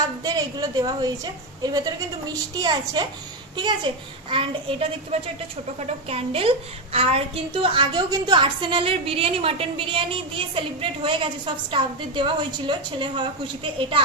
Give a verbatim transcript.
আপনাদের এগুলো দেওয়া হয়েছে, এর ভেতরে কিন্তু মিষ্টি আছে, ঠিক আছে। অ্যান্ড এটা দেখতে পাচ্ছ একটা ছোটোখাটো ক্যান্ডেল। আর কিন্তু আগেও কিন্তু আর্সেনালের বিরিয়ানি, মাটন বিরিয়ানি দিয়ে সেলিব্রেট হয়ে গেছে, সব স্টাফদের দেওয়া হয়েছিল ছেলে হওয়া খুশিতে। এটা